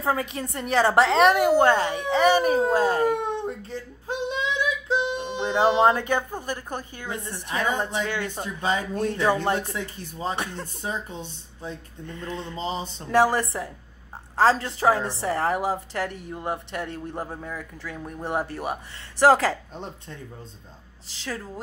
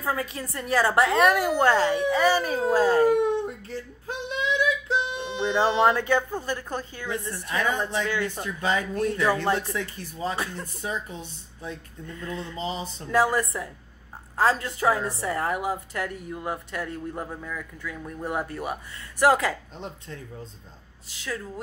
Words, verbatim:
from a quinceañera. But anyway, anyway. We're getting political. We don't want to get political here. Listen, in this channel. I don't it's like very Mister Biden we either. Don't he like looks it. like he's walking in circles, like in the middle of the mall somewhere. Now listen, I'm just trying Terrible. to say, I love Teddy, you love Teddy, we love American Dream, we, we love you all. So, okay. I love Teddy Roosevelt. Should we?